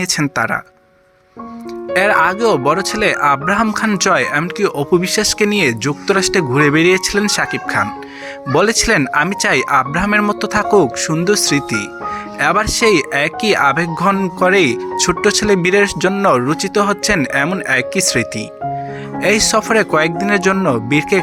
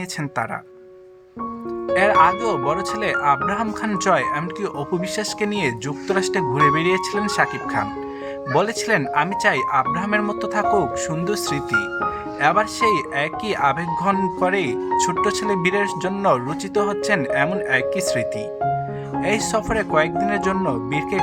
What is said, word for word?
নিয়েছেন তারা। এর আগেও বড় ছেলে আব্রাহাম খান জয় এমনকি অপু বিশ্বাসকে নিয়ে যুক্তরাষ্ট্রে ঘুরে বেরিয়েছিলেন শাকিব খান। বলেছিলেন, আমি চাই আব্রাহামের মতো থাকুক সুন্দর স্মৃতি। এবার সেই একই আবেগঘন করেই ছোট্ট ছেলে বীরের জন্য রচিত হচ্ছেন এমন একই স্মৃতি। এই সফরে কয়েকদিনের জন্য বীরকে